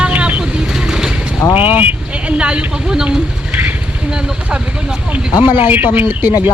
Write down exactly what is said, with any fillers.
Nga po dito. Ah. Eh, ang layo pa po nung inano ko, sabi ko, naku. Ah, malayo pa pinagla